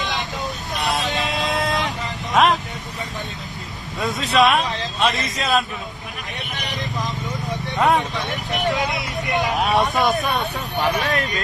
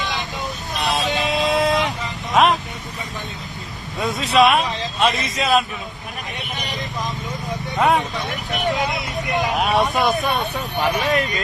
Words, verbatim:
చూసా ఆడు ఈసీఎల్ అంటున్నావు వస్తా వస్తా వస్తా పర్లేదు.